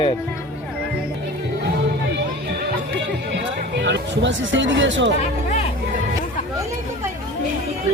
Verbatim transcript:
সুভাষী সেই দিকে এসো।